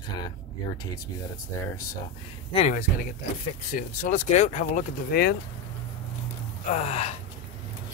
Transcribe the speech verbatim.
kind of irritates me that it's there. So anyways, gonna get that fixed soon. So let's get out, have a look at the van. Uh,